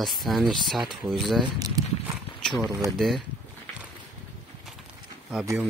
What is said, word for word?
Станеш сад хӯза чор ваде объем